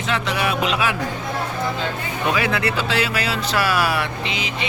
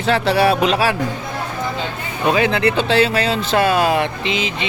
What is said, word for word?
Sa taga Bulacan. Okay, nandito tayo ngayon sa T G